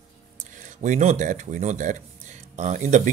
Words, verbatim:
We know that, we know that uh, in the